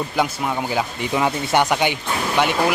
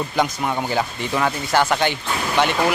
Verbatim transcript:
Wood planks mga kamagila. Dito natin isasakay. Bali